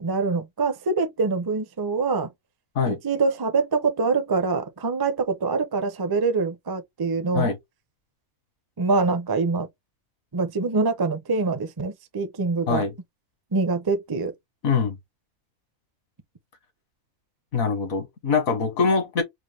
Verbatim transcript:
なるのか、すべての文章ははい。一度喋ったことあるから、考えたことあるから喋れるのかっていうのを、はい。まあなんか今、まあ、自分の中のテーマですね。スピーキングがはい。苦手っていう。うん。なるほど。なんか僕もべ